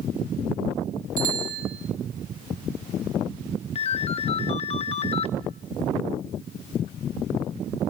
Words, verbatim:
(no speech)